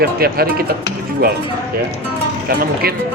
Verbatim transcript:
Setiap hari kita terjual ya, karena mungkin